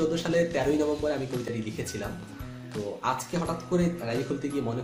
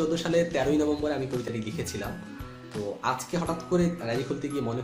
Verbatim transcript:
চোদ্দ সালে তেরোই নভেম্বর আমি কবিতাটি লিখেছিলাম। তো আজকে হঠাৎ করে ডায়েরি খুলতে গিয়ে মনে